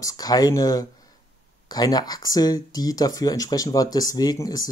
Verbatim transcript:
es keine, keine Achse, die dafür entsprechend war. Deswegen ist